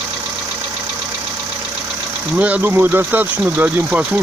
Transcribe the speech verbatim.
Ну, я думаю, достаточно. Дадим послушать.